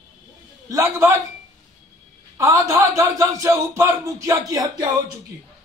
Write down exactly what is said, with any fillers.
लगभग आधा दर्जन से ऊपर मुखिया की हत्या हो चुकी।